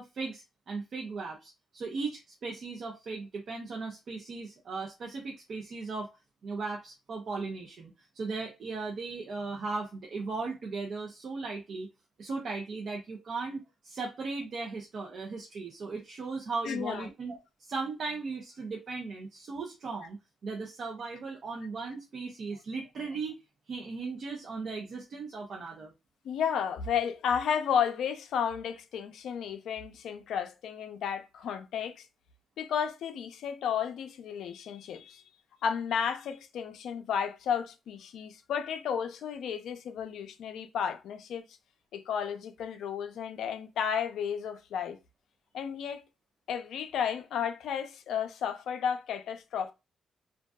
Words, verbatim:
figs and fig wraps. So each species of fig depends on a species, uh, specific species of you know, wasps for pollination. So they uh, they uh, have evolved together so lightly, so tightly that you can't separate their histo- uh, history. So it shows how Yeah. evolution sometimes leads to dependence so strong that the survival on one species literally hi- hinges on the existence of another. Yeah, well, I have always found extinction events interesting in that context because they reset all these relationships. A mass extinction wipes out species, but it also erases evolutionary partnerships, ecological roles, and entire ways of life. And yet, every time Earth has uh, suffered a catastrophe